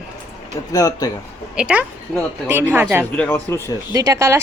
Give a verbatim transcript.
তিন হাজার টাকা। এটা তিন হাজার। দুইটা কালার শেষ। দুইটা কালার